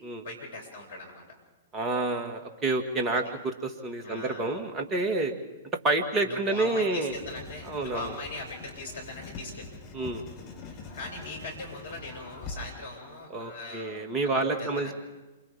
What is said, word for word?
హ్మ్. భయపెట్టేస్తా ఉంటాడనమాట. ఆ! ఓకే. ఓకే. నాకు గుర్తొస్తుంది ఈ సందర్భం. ఆ! అంటే, అంటే ఫైట్ "నువ్వు ఆ లేకుండానే అమ్మాయిని తీసుకెళ్తానంటే నువ్వు ఆ అవునవును. అమ్మాయిని, ఆ బిడ్డని తీసుకెళ్తానంటే తీసుకెళ్ళు. హ్మ్. కానీ నీకంటే ముందల నేను సాయంత్రం ఓకే. ఆహ్, మీ అక్కడ వాళ్ళకి సంబంధించి భోంచేద్దును"